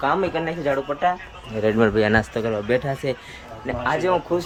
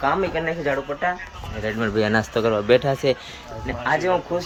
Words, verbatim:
કામ કરી નાખી ઝાડુ પટ્ટા. રેડમેલ ભાઈ નાસ્તો કરવા બેઠા છે. ને આજે હું ખુશ